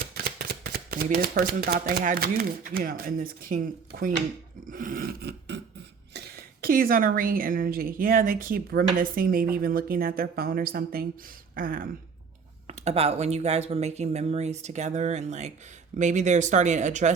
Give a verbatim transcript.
Maybe this person thought they had you, you know, in this king, queen, keys on a ring energy. Yeah, they keep reminiscing, maybe even looking at their phone or something, um, about when you guys were making memories together. And like, maybe they're starting to address